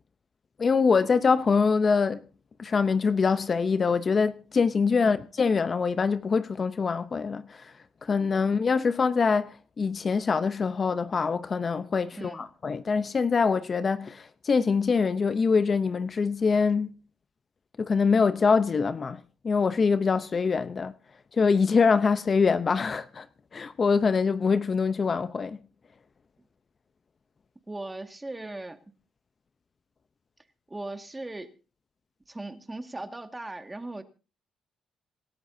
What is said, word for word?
因为我在交朋友的上面就是比较随意的，我觉得渐行渐渐远了，我一般就不会主动去挽回了。可能要是放在以前小的时候的话，我可能会去挽嗯，回，但是现在我觉得渐行渐远就意味着你们之间就可能没有交集了嘛，因为我是一个比较随缘的，就一切让它随缘吧，我可能就不会主动去挽回。我是我是从从小到大，然后